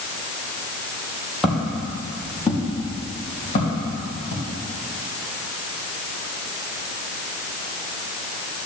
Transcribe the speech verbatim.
(no speech)